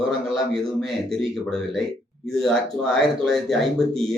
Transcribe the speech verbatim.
விவரங்கள்லாம் எதுவுமே தெரிவிக்கப்படவில்லை. இது ஆக்சுவலாக ஆயிரத்தி தொள்ளாயிரத்தி ஐம்பத்தி